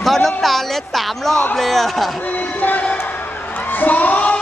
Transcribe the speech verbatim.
เขาน้ำตาเล็ดสามรอบเลยอะ